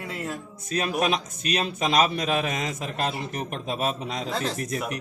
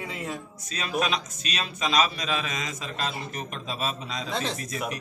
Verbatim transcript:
नहीं है। सीएम तना, सीएम तनाव में रह रहे हैं, सरकार उनके ऊपर दबाव बनाए रहती है बीजेपी।